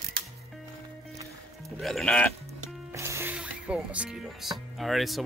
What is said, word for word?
I'd rather not. Oh, mosquitoes. Alrighty, so